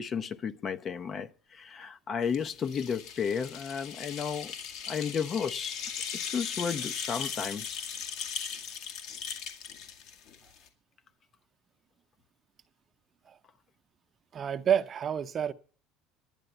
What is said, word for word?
relationship with my team. I, I used to be their peer, and I know I'm their boss. It feels weird sometimes. I bet. How is that?